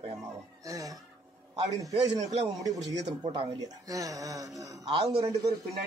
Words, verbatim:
பிரேமாவும் அப்படின்னு பேசினதுக்குள்ள அவங்க முடி பிடிச்சி ஈத்தனை போட்டாங்க இல்லையா அவங்க ரெண்டு பேரும் பின்னாடி